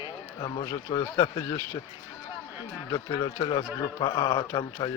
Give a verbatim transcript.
A może to jest nawet jeszcze dopiero teraz grupa A, a tamta jest.